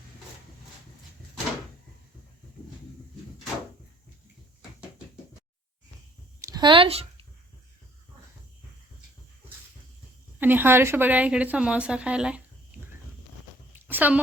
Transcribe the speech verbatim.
हर्ष आणि हर्ष बघा इकडे समोसा खायलाय. समोसा